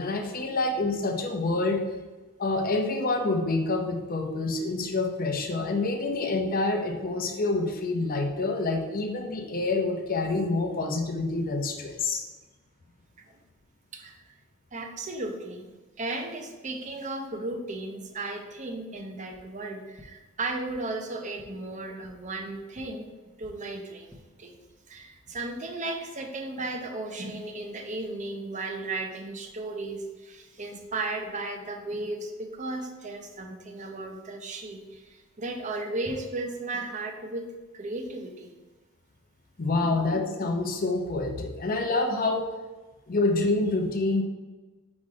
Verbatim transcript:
And I feel like in such a world, uh, everyone would wake up with purpose instead of pressure, and maybe the entire atmosphere would feel lighter, like even the air would carry more positivity than stress. Absolutely. And speaking of routines, I think in that world, I would also add more uh, one thing to my dream day. Something like sitting by the ocean in the evening while writing stories inspired by the waves, because there's something about the sea that always fills my heart with creativity. Wow, that sounds so poetic. And I love how your dream routine